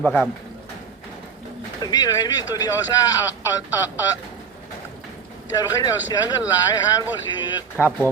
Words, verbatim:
บ่ครับวิ่งให้วิ่งตัวเดียวซะเอาเอาเอาเอาอย่าไปให้เดี๋ยวเสียเงินหลายฮะก็คือครับผม